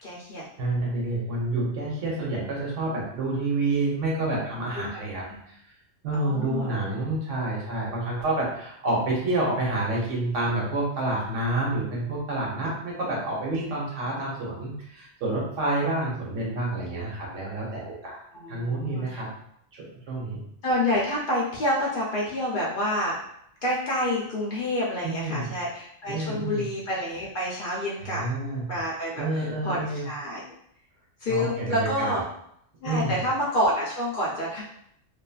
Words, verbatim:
แก้เครียด งานอดิเรกวันหยุดแก้เครียด ส่วนใหญ่ก็จะชอบแบบดูทีวี ไม่ก็แบบทำอาหาร ไรเงี้ยครับ เออ๋อ อ ดูหนัง ใช่ ๆ บางครั้งก็แบบออกไปเที่ยว ออกไปหาอะไรกินตามแบบพวกตลาดน้ำ หรือเป็นพวกตลาดนัด ไม่ก็แบบออกไปวิ่งตอนเช้าตามสวน สวนรถไฟบ้าง สวนเบญบ้าง อะไรเงี้ยครับ แล้ว แล้วแต่โอกาส อ๋อ ทางนู้นมีไหมครับ ช่วง ช่วงนี้? ส่วนใหญ่ถ้าไปเที่ยวก็จะไปเที่ยวแบบว่าใกล้ ๆ กรุงเทพ อะไรอืเงี้ยม ค่ะ ใช่ ไปอืชลบุรี ม ๆ ไปอะไรงี้ ไปเช้าเย็นกลับ อา มา ไปเแอบบผ่อนอ คลๆ ๆ าย ซือ๋้อ อ เปลี่ยนแบรล้วกรย็ ากาศ ใช่ อืม แต่ถ้าเมื่อก่อนอะ ช่วงก่อนจะ ท